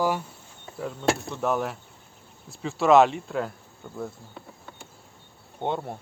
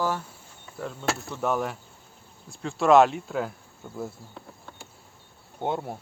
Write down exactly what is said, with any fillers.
Теж ми десь тут дали десь півтора літри приблизно форму.